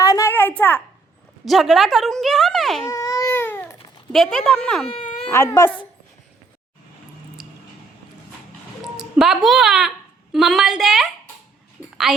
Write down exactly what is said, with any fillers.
नाही घ्यायचा, झगडा करूंगी हा मैं. देते थांब ना, आज बस. बाबू मम्माला दे.